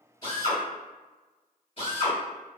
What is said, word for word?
(no speech)